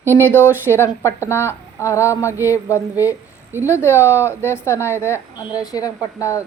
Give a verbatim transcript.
ಇನ್ನಿದು ಶ್ರೀರಂಗಪಟ್ಟಣ ಆರಾಮಾಗಿ ಬಂದ್ವಿ. ಇಲ್ಲೂ ದೇವಸ್ಥಾನ ಇದೆ, ಅಂದರೆ ಶ್ರೀರಂಗಪಟ್ಟಣ